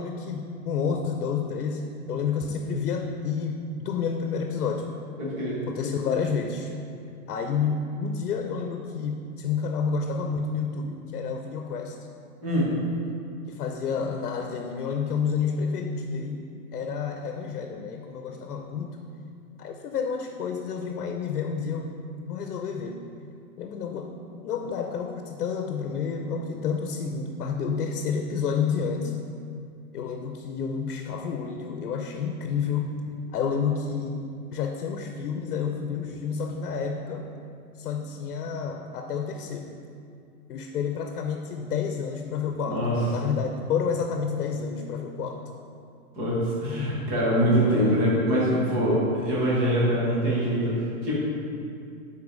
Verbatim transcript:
que um, onze, doze, treze, eu lembro que eu sempre via e dormia no primeiro episódio. Aconteceu várias vezes. Aí, um dia, eu lembro que tinha um canal que eu gostava muito no YouTube, que era o VideoQuest, hum. que fazia análise de anime. Eu lembro que um dos animes preferidos dele era Evangelho, né? E como eu gostava muito, aí eu fui vendo umas coisas, eu vi um A M V um dia, eu vou resolver ver. Eu lembro, não, não, na época eu não curti tanto o primeiro, não curti tanto o segundo, mas deu o terceiro episódio em diante. Eu lembro que eu não piscava o olho, eu achei incrível. Aí eu lembro que já tinha os filmes, aí eu fui ver os filmes, só que na época só tinha até o terceiro. Eu esperei praticamente dez anos pra ver o quarto. Nossa. Na verdade, foram exatamente dez anos pra ver o quarto. Putz, cara, muito tempo, né? Mas, pô, Evangelho não tem jeito. Tipo,